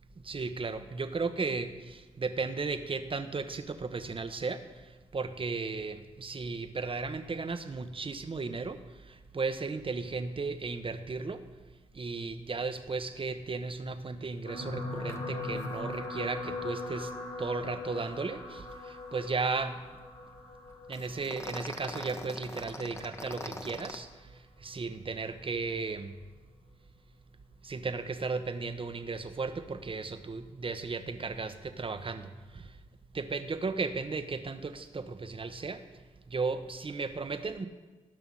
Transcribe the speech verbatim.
Sí, claro. Yo creo que depende de qué tanto éxito profesional sea, porque si verdaderamente ganas muchísimo dinero, puedes ser inteligente e invertirlo y ya después que tienes una fuente de ingreso recurrente que no requiera que tú estés todo el rato dándole, pues ya en ese, en ese caso ya puedes literal dedicarte a lo que quieras sin tener que sin tener que estar dependiendo de un ingreso fuerte porque eso tú, de eso ya te encargaste trabajando. Dep- yo creo que depende de qué tanto éxito profesional sea. Yo, si me prometen